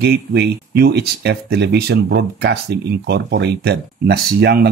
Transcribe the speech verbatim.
Gateway U H F Television Broadcasting Incorporated na siyang